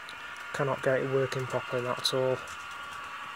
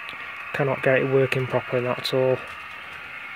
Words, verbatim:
Cannot get it working properly, that's all.